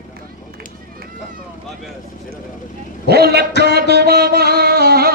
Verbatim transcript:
ਉਹ ਲੱਖਾਂ ਤੋਂ ਬਾਵਾ